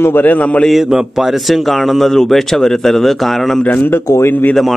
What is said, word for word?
വരെ നമ്മൾ ഈ പരസ്യം കാണുന്നതിൽ ഉപേക്ഷ വരുത്തരുത്. കാരണം രണ്ട് കോയിൻ വീതമാണ്